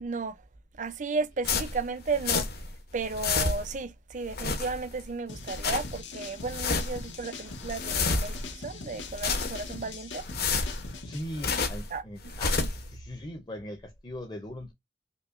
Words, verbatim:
No, así específicamente no, pero sí, sí, definitivamente sí me gustaría, porque, bueno, no sé si has visto la película de Mel Gibson, de Corazón Valiente. Sí, sí, sí, pues en el castillo de Durand.